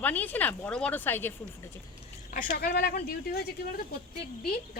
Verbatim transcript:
বানিয়েছি না, বড় বড় সাইজের ফুল ফুটেছে। আর সকালবেলা এখন ডিউটি হয়েছে কি বলতো, প্রত্যেক দিন